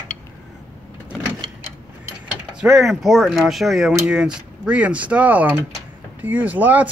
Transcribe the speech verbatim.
It's very important, I'll show you when you reinstall them, to use lots